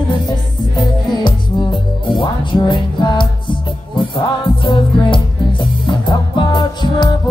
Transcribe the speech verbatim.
Watch rain clouds with thoughts of greatness and help our trouble.